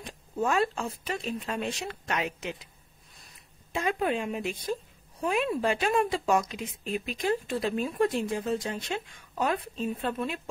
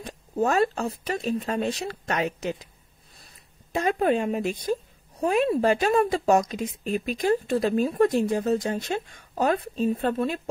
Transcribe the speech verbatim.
wall after inflammation corrected. তারপরে আমরা দেখি when bottom of the pocket is apical to the mucogingival junction of inframoney